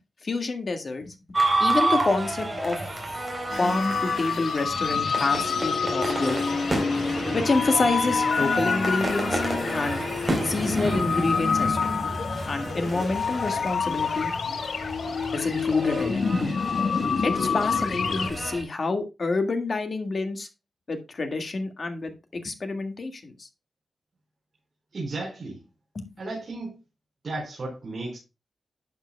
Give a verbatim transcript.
fusion desserts, even the concept of farm to table restaurant has taken off globally, which emphasizes local ingredients and seasonal ingredients as well. And environmental responsibility is included in it. It's fascinating to see how urban dining blends with tradition and with experimentations. Exactly. And I think that's what makes